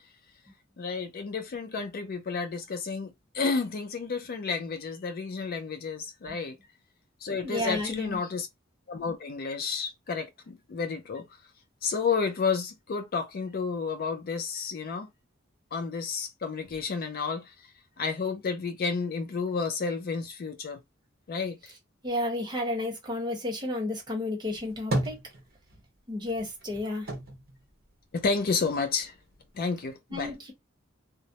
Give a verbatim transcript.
Right. In different country, people are discussing things in different languages, the regional languages, right? So it is Yeah. actually not is about English. Correct. Very true. So it was good talking to about this, you know, on this communication and all. I hope that we can improve ourselves in future. Right. Yeah, we had a nice conversation on this communication topic. Just, yeah. Thank you so much. Thank you. Bye. Thank you.